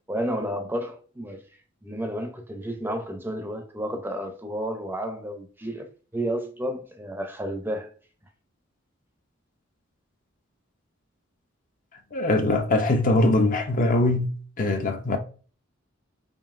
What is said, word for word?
وأنا ولا هتبطل. إنما لو أنا كنت مشيت معاهم كان زمان دلوقتي واخدة أطوال وعاملة وكبيرة، هي أصلا آه، خلباها. لا، الحتة برضه اللي بحبها أوي، آه، لما